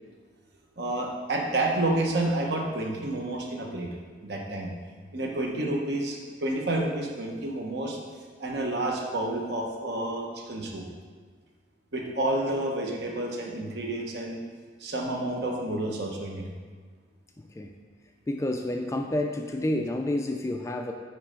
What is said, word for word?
Uh, at that location, I got twenty momos in a plate that time. In a twenty rupees, twenty-five rupees, twenty momos and a large bowl of uh, chicken soup with all the vegetables and ingredients and some amount of noodles also in it. Okay. Because when compared to today, nowadays, if you have a